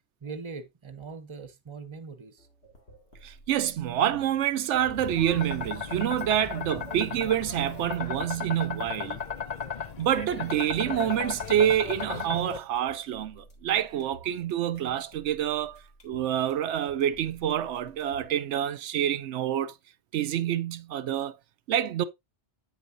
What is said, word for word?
relate, and all the small memories. Yes, small moments are the real memories. You know that the big events happen once in a while, but the daily moments stay in our hearts longer. Like walking to a class together, uh, uh, waiting for od- uh, attendance, sharing notes, teasing each other. Like the